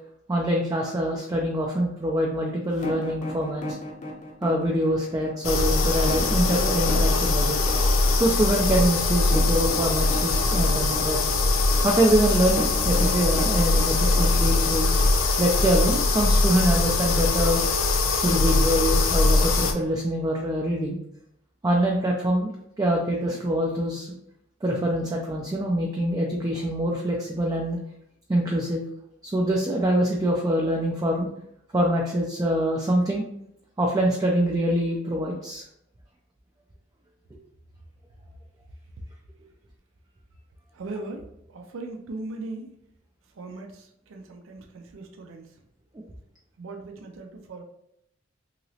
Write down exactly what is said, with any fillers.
Online class uh, studying often provide multiple learning formats, uh, videos, text, or interactive inter- interactive modules. So student can choose whichever format suits them best. Not everyone learn efficiently and efficiently through lecture alone. Some students understand better through visual, uh, opportunity listening, or uh, reading. Online platform uh, caters to all those preference at once, you know, making education more flexible and inclusive. So this diversity of uh, learning form formats is uh, something offline studying really provides. However, offering too many formats can sometimes confuse students about which method to follow.